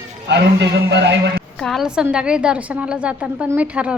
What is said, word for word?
अरुण दिगंबर आई वडील. काल संध्याकाळी दर्शनाला जाताना पण मी ठरवलं